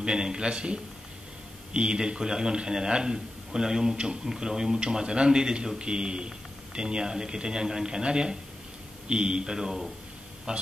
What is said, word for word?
bien en clase y del colegio en general. Un colegio mucho, un colegio mucho más grande de lo que tenía, de que tenía en Gran Canaria, y, pero